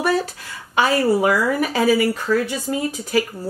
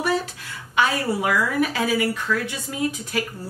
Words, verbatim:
it, I learn and it encourages me to take more